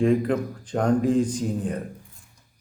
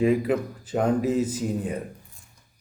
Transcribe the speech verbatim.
Jacob Chandy senior.